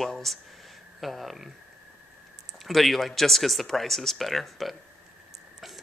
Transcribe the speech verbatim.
wells um, that you like just because the price is better. But